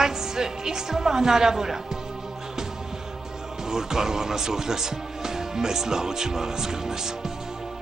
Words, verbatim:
Բայց ինձ թվում է հնարավոր է։ Որ կարողանաս օգնես, մեծ լավություն արած կլինես։